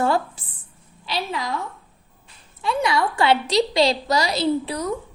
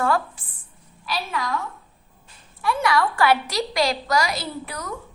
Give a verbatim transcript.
drops. And now, and now cut the paper into